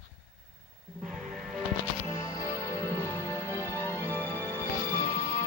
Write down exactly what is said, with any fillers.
(no speech)